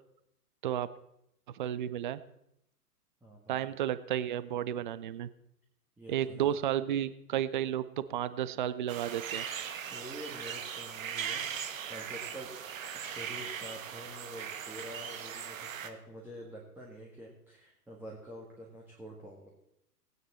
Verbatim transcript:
तो आपका फल भी मिला है। हाँ हाँ। टाइम तो लगता ही है बॉडी बनाने में। ये तो एक है। दो साल भी, कई कई लोग तो पाँच दस साल भी लगा देते हैं। ये मेरा तो नहीं है, और जब तक शरीर साथ है और पूरा वो मेरे साथ, मुझे लगता नहीं है कि वर्कआउट करना छोड़ पाऊंगा।